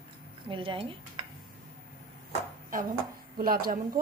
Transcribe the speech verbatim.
मिल जाएंगे। अब हम गुलाब जामुन को